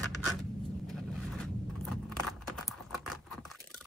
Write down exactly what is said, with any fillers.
(no speech)